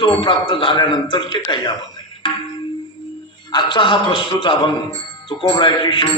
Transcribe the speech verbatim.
तो प्राप्त झाल्यानंतरचे काही अभंग आहे. आजचा हा प्रस्तुत अभंग तुकोबरायाची